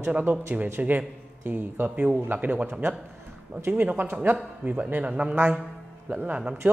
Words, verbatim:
Trước laptop chỉ về chơi game thì giê pê u là cái điều quan trọng nhất. Chính vì nó quan trọng nhất, vì vậy nên là năm nay lẫn là năm trước